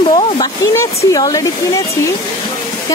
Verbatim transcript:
বা কিনেছি অলরেডি কিনেছি